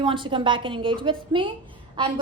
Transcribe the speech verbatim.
wants to come back and engage with me, I'm